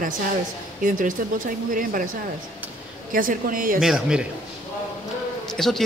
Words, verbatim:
embarazadas, y dentro de estas bolsas hay mujeres embarazadas. ¿Qué hacer con ellas? Mira, mire, eso tiene